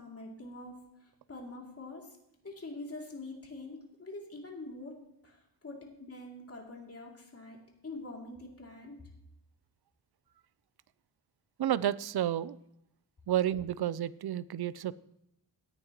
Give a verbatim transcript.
melting of permafrost that releases methane, which is even more potent than carbon dioxide in warming the plant. No, no, that's uh, worrying because it uh, creates a